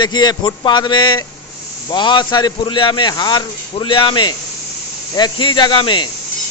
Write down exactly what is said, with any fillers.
देखिए फुटपाथ में बहुत सारी पुरुलिया में हर पुरुलिया में एक ही जगह में